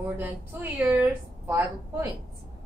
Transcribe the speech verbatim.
More than two years, five points.